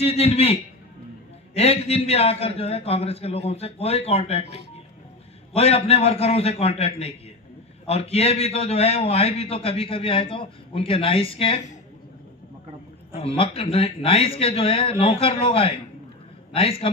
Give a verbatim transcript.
किसी दिन भी एक दिन भी आकर जो है कांग्रेस के लोगों से कोई कांटेक्ट नहीं किया, कोई अपने वर्करों से कांटेक्ट नहीं किए, और किए भी तो जो है वो आए भी तो कभी कभी आए तो उनके नाइस के मक, नाइस के जो है नौकर लोग आए, नाइस